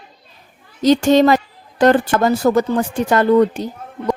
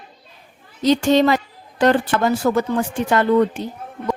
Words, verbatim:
इथे तर बाबांसोबत मस्ती चालू होती.